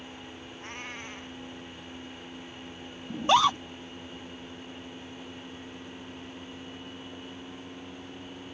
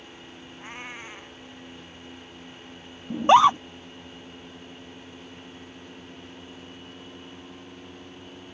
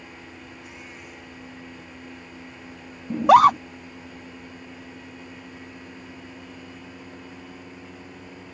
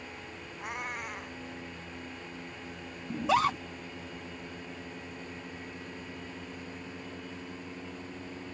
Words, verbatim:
(no speech)